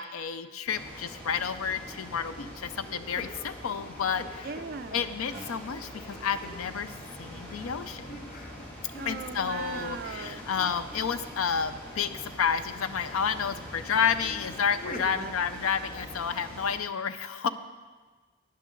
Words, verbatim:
a trip just right over to Myrtle Beach. That's something very simple, but yeah. it meant so much because I've never seen the ocean. And so um, it was a big surprise because I'm like, all I know is we're driving, it's dark, we're driving, driving, driving, and so I have no idea where we're going.